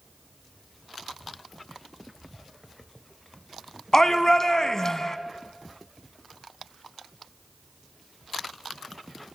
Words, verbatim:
Are you ready?